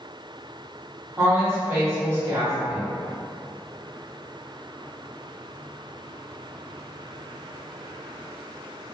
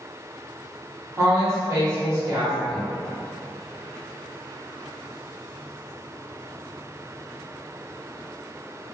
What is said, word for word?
Colin's face was ghastly.